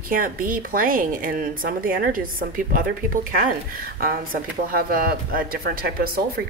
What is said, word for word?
can't be playing in some of the energies. Some people, other people can. Um, some people have a, a different type of soul frequency.